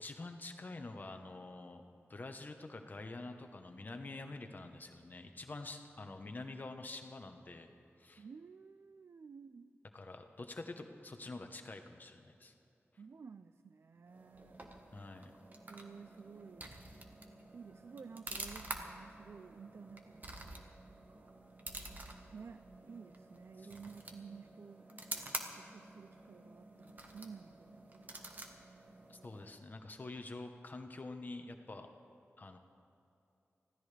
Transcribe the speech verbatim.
一番近いのはあのブラジルとかガイアナとかの南アメリカなんですよね。一番あの南側の島なんで、だからどっちかというとそっちの方が近いかもしれないです。そうなんですね。はい。えー、すごいいいです。すごいなんかすごいインターネットね、いいですね。いろんな国の人を接触する機会があったんですね。そうですね。なんかそういう状環境にやっぱあの